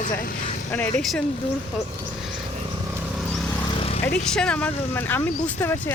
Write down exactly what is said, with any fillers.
যায়, কারণ অ্যাডিকশন দূর অ্যাডিকশন আমার মানে আমি বুঝতে পারছি